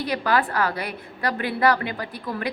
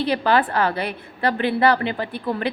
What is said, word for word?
के पास आ गए। तब वृंदा अपने पति को मृत